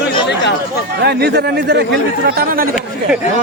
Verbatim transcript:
নিজেরা নিজেরা খেলবি তোরা টানা নানি